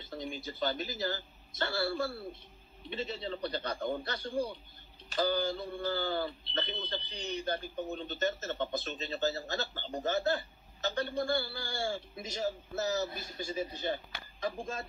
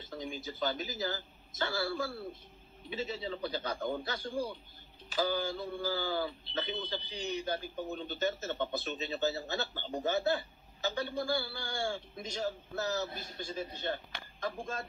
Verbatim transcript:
ng immediate family niya, sana naman binigyan niya ng pagkakataon. Kaso mo, uh, nung uh, nakiusap si dating Pangulong Duterte na papasukin yung kanyang anak na abogada, tanggalin mo na na hindi siya, na vice presidente siya, abogada.